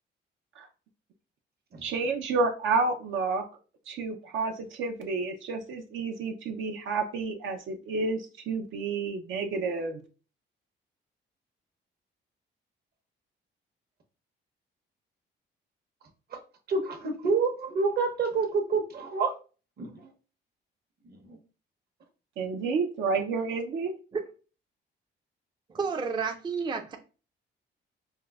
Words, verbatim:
Change your outlook to positivity. It's just as easy to be happy as it is to be negative. Indy, do I hear Indy?